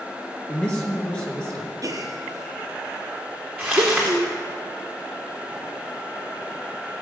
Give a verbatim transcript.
Nesse mundo celestial.